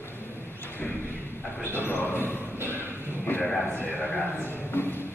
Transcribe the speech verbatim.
A questo proposito, i ragazzi e i ragazzi